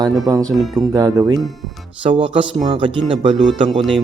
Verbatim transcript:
Ano ba ang sunod kong gagawin? Sa wakas mga kajin, nabalutan ko na yung